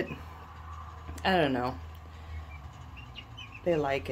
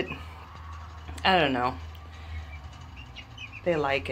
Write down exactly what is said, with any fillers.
I don't know. They like it.